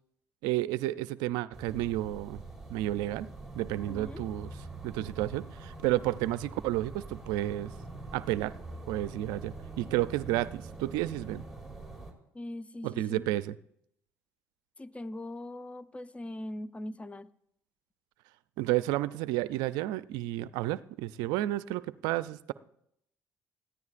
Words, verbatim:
Eh, ese, ese tema acá es medio, medio legal, dependiendo de Ujú. tus, de tu situación, pero por temas psicológicos tú puedes apelar, puedes ir allá. Y creo que es gratis. ¿Tú tienes Sisbén Eh, sí, o sí, tienes sí. D P S? Sí, tengo pues en Famisanar. Entonces solamente sería ir allá y hablar y decir, bueno, es que lo que pasa está